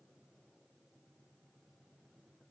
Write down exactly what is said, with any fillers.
(no speech)